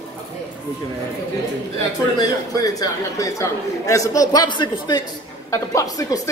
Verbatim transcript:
Yeah, twenty minutes, plenty of time. I got plenty of time. And some more popsicle sticks at the popsicle stick.